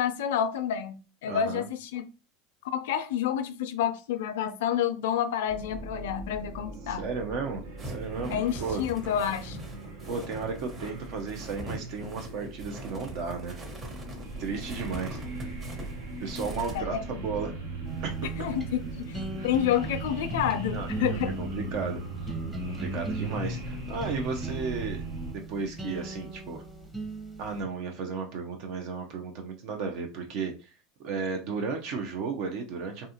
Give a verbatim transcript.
nacional também. Eu gosto de Aham. assistir qualquer jogo de futebol que estiver passando, eu dou uma paradinha pra olhar, pra ver como que tá. Sério mesmo? Sério mesmo? É instinto, eu acho. Pô, tem hora que eu tento fazer isso aí, mas tem umas partidas que não dá, né? Triste demais. O pessoal maltrata a bola. Tem jogo que é complicado. Não, é complicado. Complicado demais. Ah, e você, depois que, assim, tipo... Ah, não, eu ia fazer uma pergunta, mas é uma pergunta muito nada a ver, porque é, durante o jogo ali, durante a,